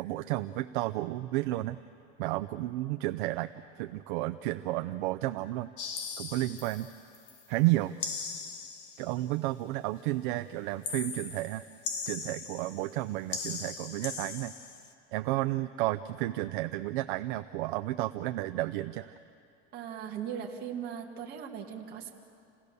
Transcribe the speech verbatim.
Bố chồng Victor Vũ biết luôn đấy, mà ông cũng chuyển thể lại chuyện của chuyện của bố chồng ông luôn, cũng có liên quan khá nhiều. Cái ông Victor Vũ này, ông chuyên gia kiểu làm phim chuyển thể ha, chuyển thể của bố chồng mình là chuyển thể của Nguyễn Nhất Ánh này. Em có coi phim chuyển thể từ Nguyễn Nhất Ánh nào của ông Victor Vũ làm đạo diễn chưa? À, hình như là phim uh, Tôi thấy hoa vàng trên cỏ.